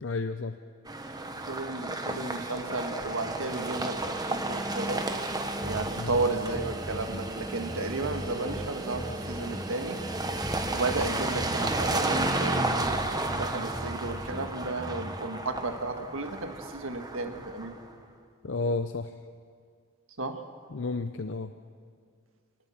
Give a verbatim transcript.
ايوه صح. مثلا وبعد كده بيقول يعني تطور ازاي والكلام ده، لكن تقريبا ذا بانشر ده الفيلم التاني وبدأ يكون دخل السجن والكلام ده والمحاكمة بتاعته كل ده كان في السيزون التاني تقريبا. اه صح صح؟ ممكن اه